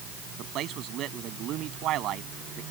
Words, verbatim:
The place was lit with a gloomy twilight that